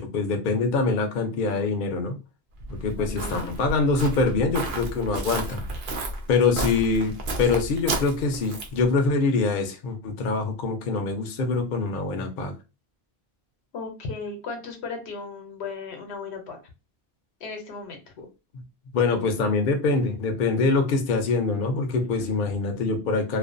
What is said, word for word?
Pues depende también la cantidad de dinero, ¿no? Porque pues si estamos pagando súper bien, yo creo que uno aguanta. Pero sí, pero sí, yo creo que sí. Yo preferiría ese, un, un trabajo como que no me guste, pero con una buena paga. Ok, ¿cuánto es para ti un buen, una buena paga en este momento? Bueno, pues también depende, depende de lo que esté haciendo, ¿no? Porque pues imagínate yo por acá